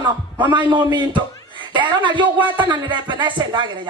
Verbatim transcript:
no mama imo minto lero na lyo gwata na nirepe na sendagere